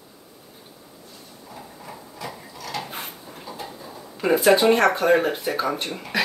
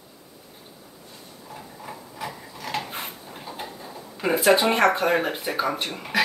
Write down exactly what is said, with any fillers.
It sucks when you have colored lipstick on too.